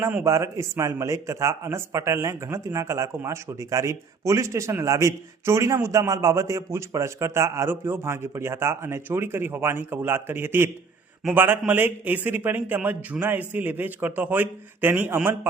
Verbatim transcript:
મુબારક ઇસ્માઇલ મલેક તથા અનસ પટેલને ગણતરીના કલાકોમાં શોધી કાઢી પોલીસ સ્ટેશને લાવી ચોરીના મુદ્દામાલ બાબતે પૂછપરછ કરતા આરોપીઓ ભાંગી પડ્યા હતા અને ચોરી કરી હોવાની કબૂલાત કરી હતી। મુબારક મલેક એસી રિપેરિંગ તેમજ જૂના એસી લેવેચ કરતો હોય તેની અમન